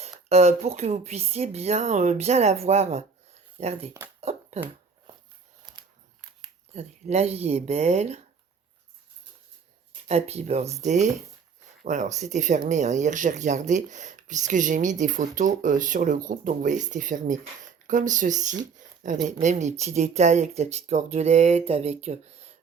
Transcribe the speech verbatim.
euh, pour que vous puissiez bien, euh, bien la voir. Regardez, hop. Regardez, la vie est belle. Happy birthday. Bon, alors, c'était fermé. Hein. Hier, j'ai regardé, puisque j'ai mis des photos euh, sur le groupe. Donc, vous voyez, c'était fermé comme ceci. Regardez, même les petits détails avec la petite cordelette, avec